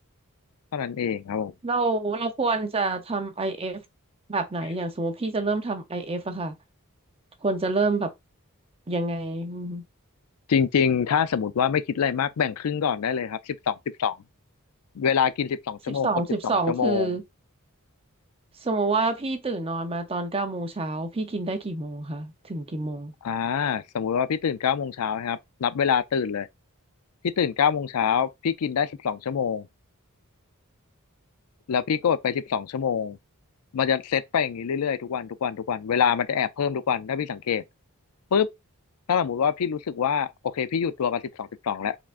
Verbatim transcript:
เท่านั้นเองครับผมเราเราควรจะทำ ไอ เอฟ แบบไหนอย่างสมมติพี่จะเริ่มทำ ไอ เอฟ อเอฟอะค่ะควรจะเริ่มแบบยังไงอืมจริงๆถ้าสมมติว่าไม่คิดอะไรมากแบ่งครึ่งก่อนได้เลยครับสิบสองสิบสองเวลากินสิบสองชั่สิบวโมงอดสิบสองสิบสองชั่วโมง องคือสมมติว่าพี่ตื่นนอนมาตอนเก้าโมงเช้าพี่กินได้กี่โมงคะถึงกี่โมงอ่าสมมุติว่าพี่ตื่นเก้าโมงเช้าครับนับเวลาตื่นเลยพี่ตื่นเก้าโมงเช้าพี่กินได้สิบสองชั่วโมงแล้วพี่ก็อดไปสิบสองชั่วโมงมันจะเซตไปอย่างนี้เรื่อยๆทุกวันทุกวันทุกวันเวลามันจะแอบเพิ่มทุกวันถ้าพี่สังเกตปุ๊บถ้าสมมติว่าพี่รู้สึกว่าโอเคพี่อยู่ตัวกับสิบสองสิบสองแล้ว